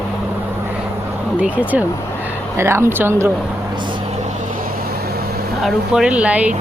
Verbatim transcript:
দেখেছো রামচন্দ্র আর উপরের লাইট।